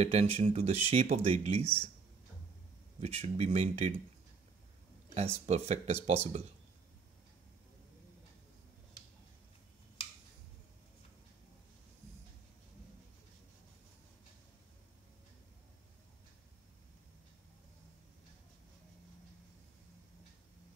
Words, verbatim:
Attention to the shape of the idlis, which should be maintained as perfect as possible.